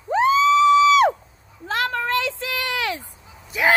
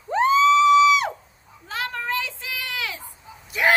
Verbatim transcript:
Woo! Llama races! Yeah!